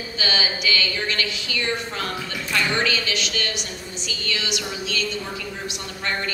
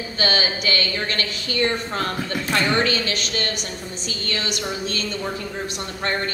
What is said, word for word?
the day, you're going to hear from the priority initiatives and from the C E Os who are leading the working groups on the priority